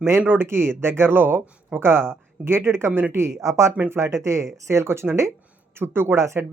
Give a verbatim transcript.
Main రోడ్కి దగ్గరలో ఒక గేటెడ్ కమ్యూనిటీ అపార్ట్మెంట్ ఫ్లాట్ అయితే సేల్కి వచ్చిందండి. చుట్టూ కూడా సెట్